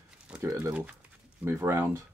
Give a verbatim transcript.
I'll give it a little move around.